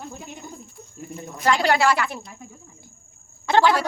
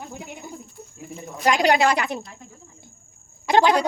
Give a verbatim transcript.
Try করে দেওয়া আছে আসেনি। আচ্ছা পরে